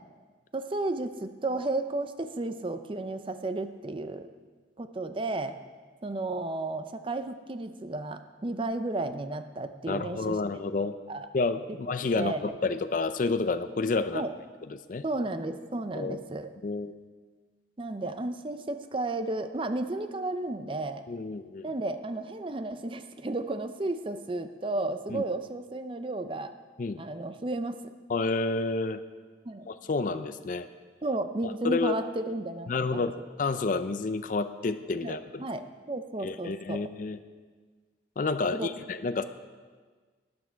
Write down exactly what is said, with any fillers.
土星術と並行して水素を吸入させるっていうことで、その社会復帰率がにばいぐらいになったっていう臨床なるほど。いや、麻痺が残ったりとか、そういうことが残りづらくなるってことですね。そうなんです、そうなんです。なんで安心して使える、まあ水に変わるんで、うんうん、なんであの変な話ですけど、この水素吸うとすごいお小水の量が、うん、あの増えます。へ、えー、うん、そうなんですね。そう、水に変わってるんだな。なるほど、炭素が水に変わってってみたいなことですね。はい、そうそうそうそう。えー、あ、なんかいいですね。なんか